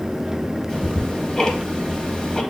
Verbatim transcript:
(no speech)